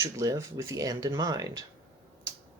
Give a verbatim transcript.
should live with the end in mind.